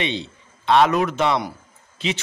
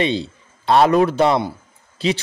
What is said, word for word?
আলুর দাম কিছু